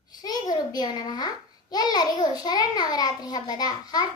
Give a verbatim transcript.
ಶ್ರೀ ಗುರುಭ್ಯೋ ನಮಃ. ಎಲ್ಲರಿಗೂ ಶರನ್ನವರಾತ್ರಿ ಹಬ್ಬದ ಹಾರ್ದಿಕ